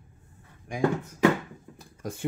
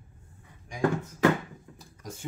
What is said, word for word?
and let's